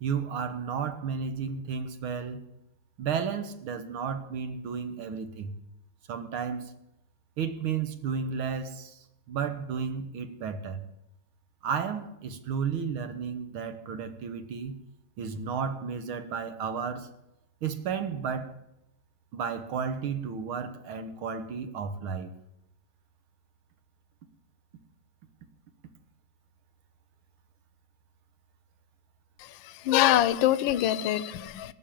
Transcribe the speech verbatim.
you are not managing things well. Balance does not mean doing everything. Sometimes it means doing less but doing it better. I am slowly learning that productivity is not measured by hours spent but by quality to work and quality of life. Yeah, I totally get it.